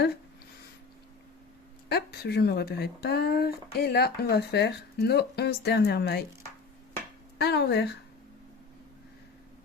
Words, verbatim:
Hop, je me repérais pas. Et là, on va faire nos onze dernières mailles à l'envers.